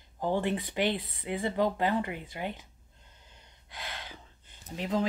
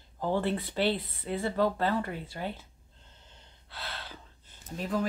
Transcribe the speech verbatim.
Holding space is about boundaries, right? And maybe when we